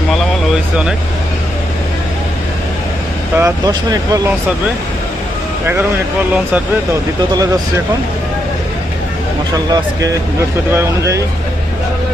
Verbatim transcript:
মালামাল হয়েছে অনেক। তা দশ মিনিট পর লঞ্চ ছাড়বে, এগারো মিনিট পর লঞ্চ ছাড়বে। তো দ্বিতীয় তলায় যাচ্ছি এখন। মাশাআল্লাহ আজকে বৃহস্পতিবার অনুযায়ী